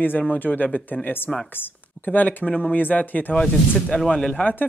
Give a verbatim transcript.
الميزة الموجودة بالتن إس ماكس. وكذلك من المميزات هي تواجد ست ألوان للهاتف